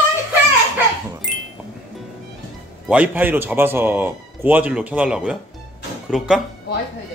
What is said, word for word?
와이파이로 잡아서 고화질로 켜달라고요? 그럴까? 와이파이